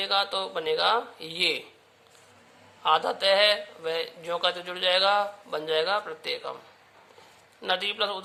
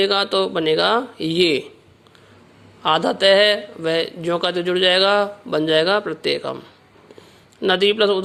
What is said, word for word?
बनेगा तो बनेगा ये, आधा तय है वह ज्यों का त्यों जुड़ जाएगा, बन जाएगा प्रत्येकम। नदी प्लस